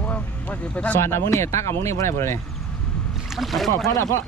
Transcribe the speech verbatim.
สอนเอาพวกนี้ตักเอาพวกนี้บ่ได้บ่เลยมันพอพอแล้วพอ